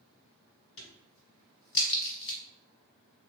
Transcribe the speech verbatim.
(no speech)